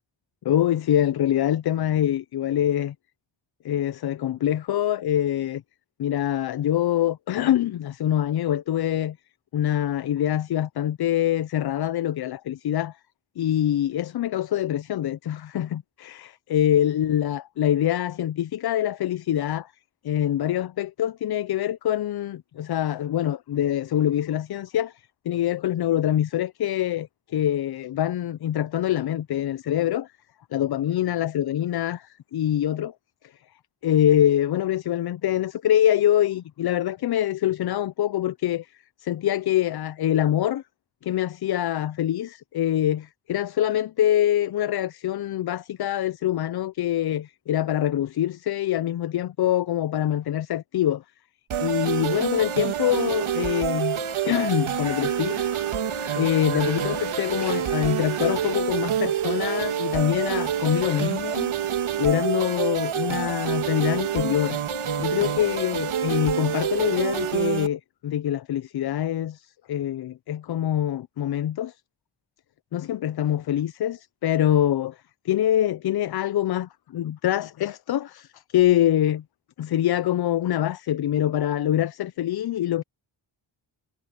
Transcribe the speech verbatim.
Uy, sí, en realidad el tema es, igual es, es, eh, complejo. Eh, mira, yo hace unos años igual tuve una idea así bastante cerrada de lo que era la felicidad y eso me causó depresión, de hecho. Eh, la, la idea científica de la felicidad en varios aspectos tiene que ver con, o sea, bueno, de, según lo que dice la ciencia, tiene que ver con los neurotransmisores que, que van interactuando en la mente, en el cerebro, la dopamina, la serotonina y otros. Eh, bueno, principalmente en eso creía yo y, y la verdad es que me desilusionaba un poco porque sentía que ah, el amor que me hacía feliz eh, era solamente una reacción básica del ser humano que era para reproducirse y al mismo tiempo como para mantenerse activo. Y bueno, con el tiempo, eh, cuando crecí, eh, de a poquito empecé como a interactuar un poco con más personas y también a, conmigo mismo, logrando una claridad interior. Yo creo que eh, comparto la idea de que, de que la felicidad es, eh, es como momentos. No siempre estamos felices, pero tiene, tiene algo más tras esto que sería como una base primero para lograr ser feliz y lo